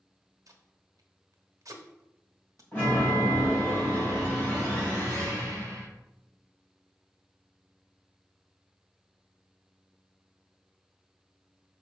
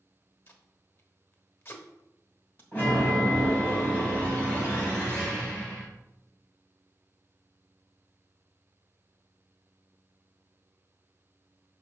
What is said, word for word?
(no speech)